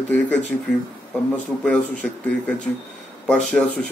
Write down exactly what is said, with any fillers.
एकाची फी पन्नास रुपये असू शकते, एकाची पाचशे असू शकते.